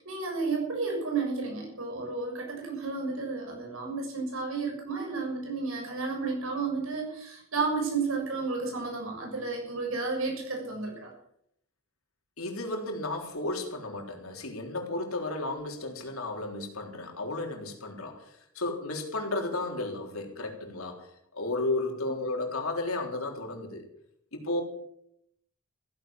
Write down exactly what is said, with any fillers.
நீங்க அது எப்படி இருக்கும்னு நெனைக்கிறீங்க? இப்போ ஒரு ஒரு கட்டத்துக்கு மேல வந்துட்டு அது அது லாங் டிஸ்டன்ஸாவே இருக்குமா? இல்ல வந்துட்டு நீங்க கல்யாணம் பண்ணிக்கிட்டாலும் வந்துட்டு லாங் டிஸ்டன்ஸ்ல இருக்கிறவங்களுக்கு சம்மதமா? அதுல உங்களுக்கு ஏதாவது வேற்று கருத்து வந்திருக்கா? இது வந்து நான் ஃபோர்ஸ் பண்ண மாட்டேங்க. சி என்ன பொறுத்தவர லாங் டிஸ்டன்ஸ்ல நான் அவள மிஸ் பண்றேன். அவளும் என்ன மிஸ் பண்றா. ஸோ மிஸ் பண்றது தான் அங்க லவ்வே. கரெக்ட்டுங்களா? ஒரு ஒருத்தவங்களோட காதலே அங்க தான் தொடங்குது. இப்போ